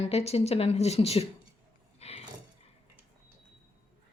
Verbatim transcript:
అంటే చించలన్న చించు